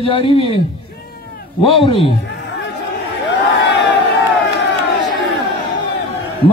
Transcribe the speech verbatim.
جاری وي واوري